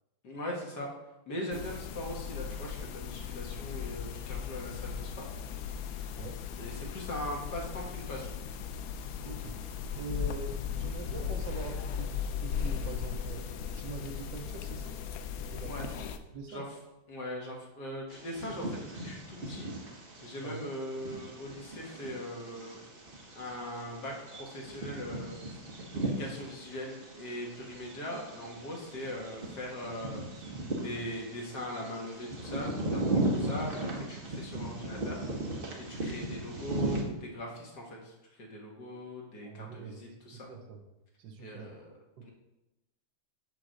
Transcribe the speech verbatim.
Ouais, c'est ça. Mais j'aime bien le sport aussi, là, tu vois, je fais de la musculation et euh, du cardio à la salle de sport. Ouais. Et c'est plus un passe-temps qu'une passion. Ok. Et euh, j'aimerais bien en savoir un peu plus. Par exemple, euh, tu m'avais dit comme ça, c'est ça? Ouais. Mais ça? J'en, f- ouais, j'en, f- euh, du dessin, j'en fais depuis que je suis tout petit. J'ai même Ouais. euh, au lycée fait euh, un bac professionnel euh, communication visuelle et plurimédia. Et en gros, c'est euh, faire euh, des dessins à la main levée, tout ça. Tu apprends tout ça, et après tu le fais sur l'ordinateur et tu crées des logos, des graphistes en fait. Tu crées des logos, des En cartes de vrai, euh, visite, c'est tout ça. super ça. C'est Et super. euh, Ok.